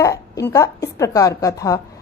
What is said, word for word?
इनका इस प्रकार का था।